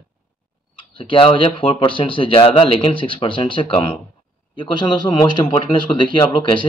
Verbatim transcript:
तो क्या हो जाए, फोर परसेंट से ज़्यादा लेकिन सिक्स परसेंट से कम हो। ये क्वेश्चन दोस्तों मोस्ट इंपॉर्टेंट है, इसको देखिए आप लोग कैसे